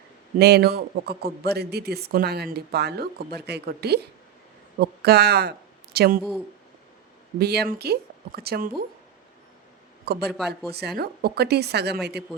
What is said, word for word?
నేను ఒక కొబ్బరిది తీసుకున్నానండి పాలు, కొబ్బరికాయ కొట్టి. ఒక్క చెంబు బియ్యంకి ఒక చెంబు కొబ్బరి పాలు పోసాను. ఒకటి సగం అయితే పో